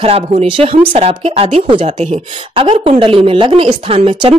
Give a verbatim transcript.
खराब होने से हम शराब के आदी हो जाते हैं। अगर कुंडली में लग्न स्थान में चंद्र